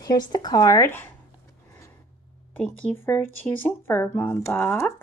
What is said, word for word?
Here's the card. Thank you for choosing Fur Mom Box.